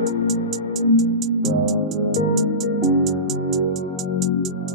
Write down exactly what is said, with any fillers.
(no speech)